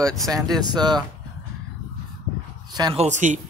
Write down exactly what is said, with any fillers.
But SanDisk uh, SanHost Heat